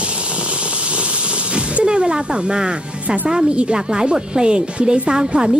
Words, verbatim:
จนในเวลาต่อมาซาซ่ามีอีกหลากหลายบทเพลงที่ได้สร้างความนิ